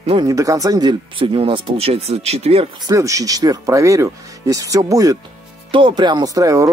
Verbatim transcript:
Ну, не до конца недели. Сегодня у нас получается четверг. В следующий четверг проверю. Если все будет, то прям устраиваю